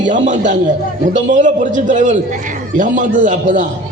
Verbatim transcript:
ஏமாந்தாங்க. முத முதல்ல புரட்சி தலைவர் ஏமாந்தது அப்பதான்.